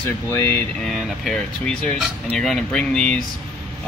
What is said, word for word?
blade and a pair of tweezers, and you're going to bring these